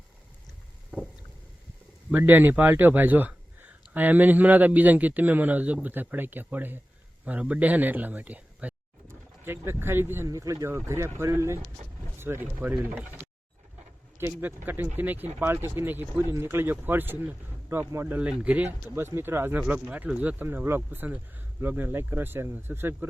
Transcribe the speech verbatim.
બર્થડેની પાર્ટીઓ ભાઈ જો અહીંયા મેં નથી મનાવતા, બીજાને કીધું તમે મનાવજો, બધા ફડાક્યા પડે છે, મારો બર્થડે છે ને એટલા માટે ભાઈ. કેક બેક ખાઈ લીધી છે, નીકળી જાવ ઘરે ફોર વ્હીલ લઈ, સોરી ફોર વ્હીલ લઈ. કેક બેક કટિંગ કરી નાખીને પાર્ટી કરી નાખી પૂરી, નીકળી જાવ ફોર્ચ્યુનર ટોપ મોડલ લઈને ઘરે. તો બસ મિત્રો આજના વ્લોગમાં આટલું. જો તમને વ્લોગ પસંદ વ્લોગને લાઈક કરો, શેર અને સબસ્ક્રાઈબ કરો.